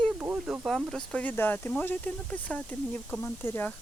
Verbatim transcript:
І буду вам розповідати. Можете написати мені в коментарях.